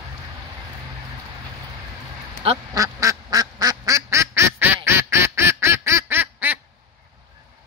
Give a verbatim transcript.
Up. Stay.